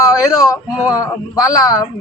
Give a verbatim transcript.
ఏదో వాళ్ళ